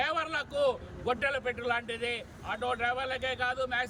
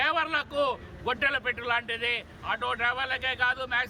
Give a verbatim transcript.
డ్రైవర్లకు గొడ్డల పెట్టు లాంటిది. ఆటో డ్రైవర్లకే కాదు, మ్యాక్స్